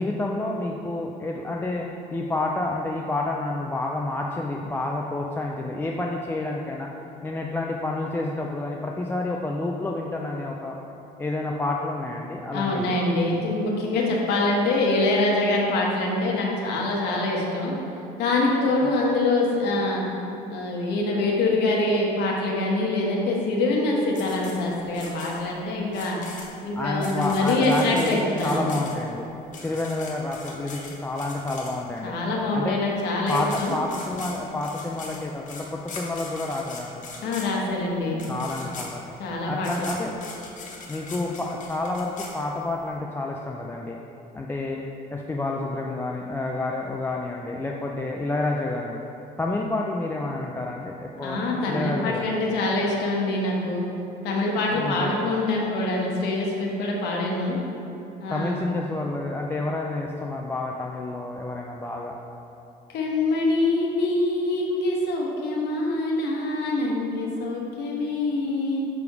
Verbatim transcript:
జీవితంలో మీకు అంటే ఈ పాట అంటే ఈ పాట నన్ను బాగా మార్చింది, బాగా ప్రోత్సహించింది. ఏ పని చేయడానికైనా నేను ఎట్లాంటి పనులు చేసేటప్పుడు కానీ ప్రతిసారి ఒక లూప్లో వింటానని ఒక ఏదైనా పాటలు ఉన్నాయండి? అవునండి. ముఖ్యంగా చెప్పాలంటే ఇళయరాజా గారి పాటలంటే నాకు చాలా చాలా ఇష్టం. దానికి తోడు అందులో ఈయన వేటూరి గారి పాటలు కానీ లేదంటే సిరివెన్నెల సీతారామ శాస్త్రి గారి పాటలంటే ఇంకా మరీ అట్రాక్ట్ చాలా బాగుంటాయండి. సిరివెన్నెల గారు రాసే లిరిక్స్ చాలా అంటే చాలా బాగుంటాయండి. చాలా బాగుంటాయి. నాకు చాలా పాత పాత సినిమా పాత సినిమాలకే కాకుండా కొత్త సినిమాలకు కూడా రాశారు. రాశారండి. చాలా అంటే చాలా చాలా అంటే మీకు చాలా వరకు పాత పాటలు అంటే చాలా ఇష్టం కదండి. అంటే ఎస్పి బాలసుబ్రహ్మణ్యం కానీ గారు కానివ్వండి లేకపోతే ఇళయరాజా గారు. తమిళ పాటలు మీరేమైనా వింటారంటే? తమిళ పాటలు అంటే చాలా ఇష్టం అండి నాకు. తమిళ పాటలు పాడుతూ ఉంటాను కూడా, స్టేజెస్ మీద కూడా పాడాను. తమిళ సింగర్స్ వాళ్ళు అంటే ఎవరైనా ఇస్తున్నారు బాగా? తమిళ్లో ఎవరైనా బాగా? కణ్మణి నీ ఇంగి సౌఖ్యమా నానంగి సౌఖ్యమే